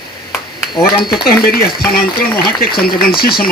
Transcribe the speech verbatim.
और अंततः मेरी स्थानांतरण वहाँ के चंद्रवंशी